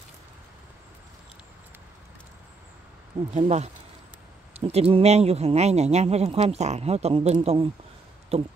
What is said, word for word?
เห็นบ่มันจะมีแมงอยู่ข้างในเนี่ยย่างเขาทำความสะอาดเขาต้องเบิ่งตรงตรง